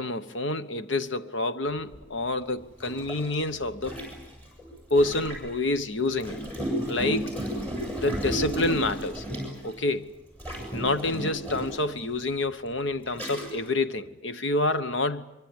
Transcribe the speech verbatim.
from a phone, it is the problem or the convenience of the person who is using it. Like the discipline matters, okay? Not in just terms of using your phone, in terms of everything. If you are not